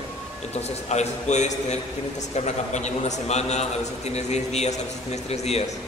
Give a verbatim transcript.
Entonces a veces puedes tener, tienes que sacar una campaña en una semana, a veces tienes diez días, a veces tienes tres días.